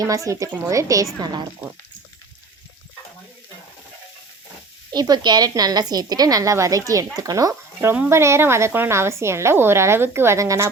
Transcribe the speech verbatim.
அதிகமாக சேர்த்துக்கும் போது டேஸ்ட் நல்லாயிருக்கும். இப்போ கேரட் நல்லா சேர்த்துட்டு நல்லா வதக்கி எடுத்துக்கணும். ரொம்ப நேரம் வதக்கணும்னு அவசியம் இல்லை, ஓரளவுக்கு வதங்கினா